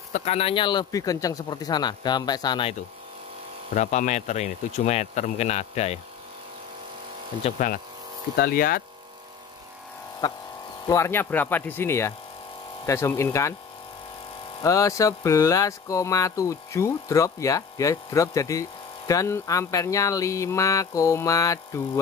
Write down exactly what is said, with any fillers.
tekanannya lebih kencang seperti sana, sampai sana itu. Berapa meter ini? tujuh meter mungkin ada ya. Kencang banget. Kita lihat keluarnya berapa di sini ya. Kita zoom in kan. Eh, sebelas koma tujuh drop ya. Dia drop jadi, dan ampernya lima koma dua.